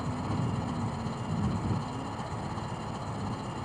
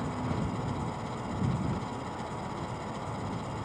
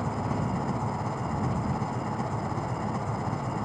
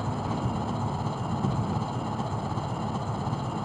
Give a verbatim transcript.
(no speech)